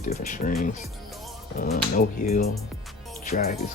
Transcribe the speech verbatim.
different strings. Uh, no heel, drag is